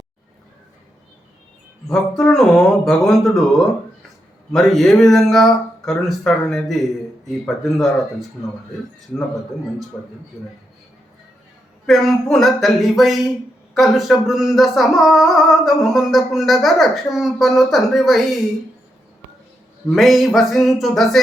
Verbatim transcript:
భక్తులను భగవంతుడు మరి ఏ విధంగా కరుణిస్తాడనేది ఈ పద్యం ద్వారా తెలుసుకుందామండి. చిన్న పద్యం, మంచి పద్యం. పెంపున తల్లివై కలుష బృంద సమాగమందకుండగా రక్షింపను తండ్రివై మెయ్ వసించు దశ